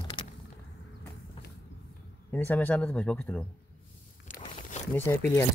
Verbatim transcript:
Ini sampai sana tuh bagus tuh loh. Ini saya pilihan